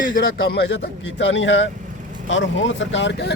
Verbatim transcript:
ਜਿਹੜਾ ਕੰਮ ਅਜੇ ਤੱਕ ਕੀਤਾ ਨਹੀਂ ਹੈ ਔਰ ਹੁਣ ਸਰਕਾਰ ਕਹਿ